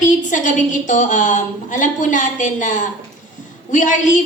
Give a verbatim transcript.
Sa gabing ito, um, alam po natin na we are living